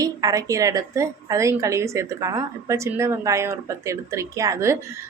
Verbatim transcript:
அரைக்கீரை எடுத்து அதையும் கழுவி சேர்த்துக்கணும். இப்போ சின்ன வெங்காயம் ஒரு பத்து எடுத்துருக்கேன், அது